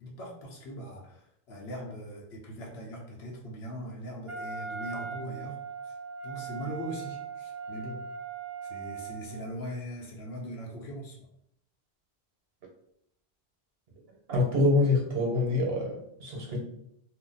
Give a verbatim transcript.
Il part parce que bah, euh, l'herbe est plus verte ailleurs peut-être, ou bien euh, l'herbe est de meilleur goût ailleurs. Donc c'est malheureux aussi. Mais bon, c'est c'est- c'est la loi, c'est la loi de la concurrence. Alors pour rebondir, pour rebondir euh, sur ce que